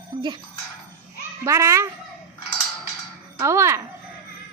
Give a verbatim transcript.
घ्या बारा अव्वा